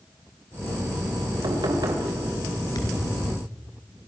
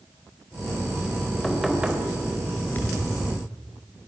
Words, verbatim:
(no speech)